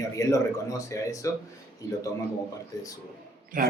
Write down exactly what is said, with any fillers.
Ariel lo reconoce a eso y lo toma como parte de su... Claro.